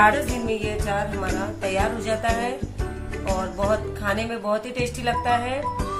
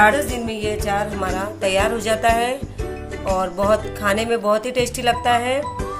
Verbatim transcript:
आठ दस दिन में ये अचार हमारा तैयार हो जाता है और बहुत खाने में बहुत ही टेस्टी लगता है।